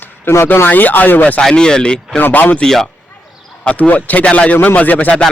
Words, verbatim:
ကျွန်တော်တော်နိုင်ကြီးအာရုံပဲဆိုင်နေရလေကျွန်တော်ဘာမှမသိရအတူချိတ်တက်လာကျွန်တော်မမစီပစတာ